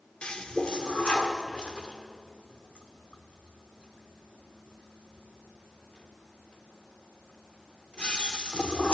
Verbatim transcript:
(no speech)